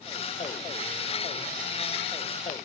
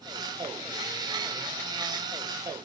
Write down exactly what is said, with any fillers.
(no speech)